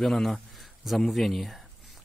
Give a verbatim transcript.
na zamówienie.